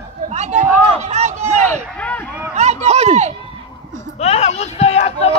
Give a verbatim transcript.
Haydi! Haydi! Haydi! Haydi!